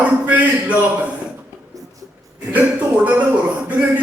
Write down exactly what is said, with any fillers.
வாய்ப்பே இல்லாம எடுத்த உடனே ஒரு அதிரடி